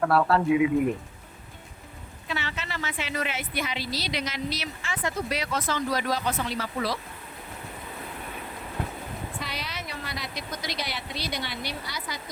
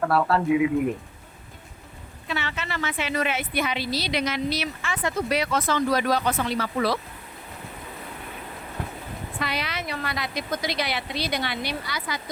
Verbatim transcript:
Kenalkan diri dulu. Kenalkan, nama saya Nuria Istiharini dengan NIM A satu B nol dua dua nol lima nol. Saya Nyomadati Putri Gayatri dengan NIM A satu